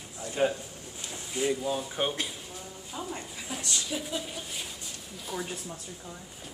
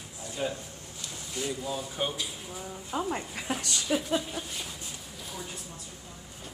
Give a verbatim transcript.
I got big long coat. Wow. Oh my gosh. Gorgeous mustard color.